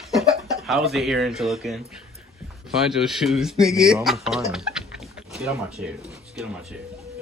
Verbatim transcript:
How's the earrings looking? Find your shoes, nigga. Bro, I'm gonna find them. Get on my chair. Just get on my chair.